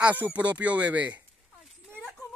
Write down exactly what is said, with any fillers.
a su propio bebé.